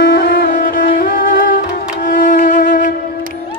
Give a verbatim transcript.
(no speech)